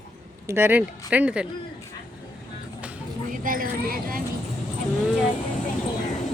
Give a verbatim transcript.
రండి రండి తల్లి